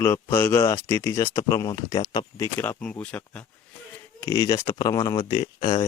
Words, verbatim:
फळगळ असते ती जास्त प्रमाणात होते. आता देखील आपण बघू शकता की जास्त प्रमाणामध्ये